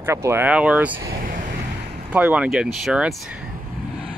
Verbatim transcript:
A couple of hours. Probably want to get insurance.